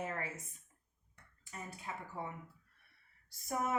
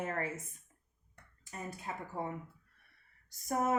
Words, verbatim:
Aries and Capricorn. So